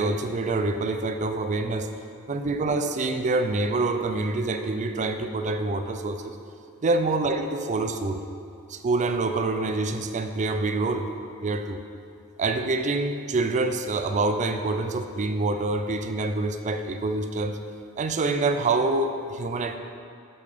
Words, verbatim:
also create a ripple effect of awareness. When people are seeing their neighbor or communities actively trying to protect water sources, they are more likely to follow suit. School and local organizations can play a big role here too. Educating children uh, about the importance of clean water, teaching them to respect ecosystems, and showing them how human